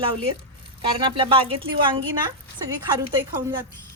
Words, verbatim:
लावली आहेत, कारण आपल्या बागेतली वांगी ना सगळी खारुताई खाऊन जाते.